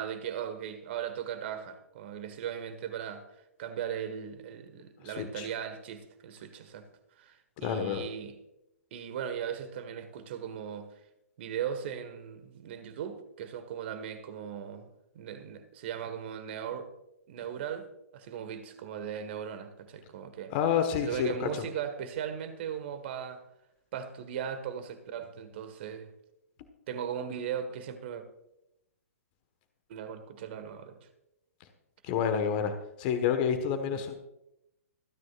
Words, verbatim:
de que, oh, ok, ahora toca trabajar. Como que le sirve obviamente para cambiar el, el- la Switch. mentalidad, el shift, el switch, exacto. Claro, claro. Y, y bueno, y a veces también escucho como videos en, en YouTube que son como también como, ne- ne- se llama como neur, neural, así como beats, como de neuronas, ¿cachai? Como que Ah, se sí, supone sí, que los es cacho. música especialmente como para estudiar, para concentrarte, entonces tengo como un video que siempre me hago escucharlo de nuevo, de hecho. Qué buena, qué buena. Sí, creo que he visto también eso.